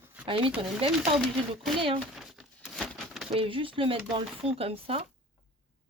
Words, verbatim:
À la limite, on n'est même pas obligé de le coller. Hein. Vous pouvez juste le mettre dans le fond comme ça.